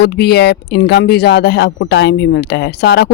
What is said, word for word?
भी है, इनकम भी ज़्यादा है, आपको टाइम भी मिलता है, सारा